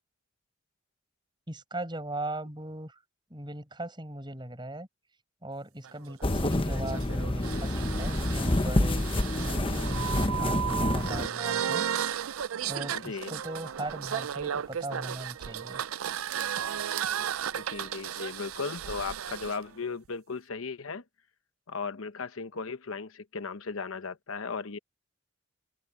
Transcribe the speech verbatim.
इसका जवाब मिल्खा सिंह मुझे लग रहा है, और इसका बिल्कुल सही जवाब मिल्खा सिंह है। तो इसको तो हर भारतीय को पता होना चाहिए। जी जी जी बिल्कुल, तो आपका जवाब भी बिल्कुल सही है, और मिल्खा सिंह को ही फ्लाइंग सिख के नाम से जाना जाता है। और ये